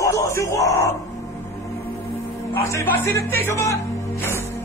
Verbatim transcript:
大唐玄皇，那谁把谁的弟兄们